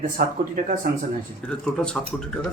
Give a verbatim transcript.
এটা সাত কোটি টাকা স্যাংশন হয়েছে। এটা টোটাল সাত কোটি টাকা